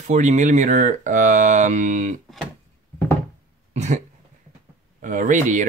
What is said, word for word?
forty millimeter um, uh, radiator.